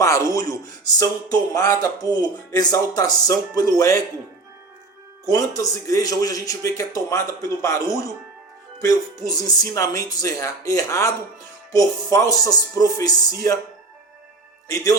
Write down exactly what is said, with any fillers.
barulho, são tomadas por exaltação, pelo ego. Quantas igrejas hoje a gente vê que é tomada pelo barulho, pelos ensinamentos erra, errados, por falsas profecias. E Deus